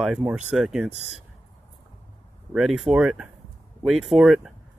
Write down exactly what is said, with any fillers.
Five more seconds. Ready for it. Wait for it.